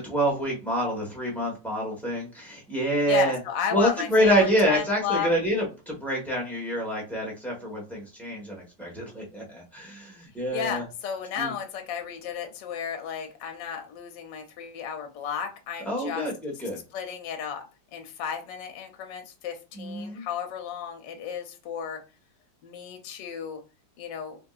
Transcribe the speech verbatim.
twelve-week model, the three-month model thing. Yeah, Yeah, so I well, want that's a my great sales idea, it's actually a good cycle. idea to to break down your year like that, except for when things change unexpectedly. Yeah, Yeah, so now true. it's like I redid it to where, like, I'm not losing my three-hour block, I'm Oh, good, just good, good. splitting it up in five-minute increments, fifteen, Mhm. however long it is for me to, you know